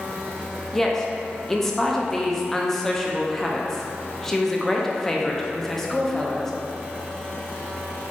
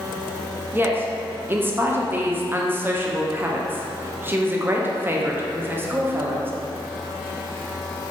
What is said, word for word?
Yet, in spite of these unsociable habits, she was a great favourite with her schoolfellows.